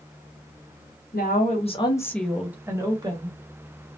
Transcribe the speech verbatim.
Now it was unsealed and open.